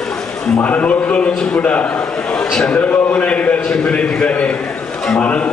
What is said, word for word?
మన నోట్లో నుంచి కూడా చంద్రబాబు నాయుడు గారు చెప్పినట్టుగానే మనం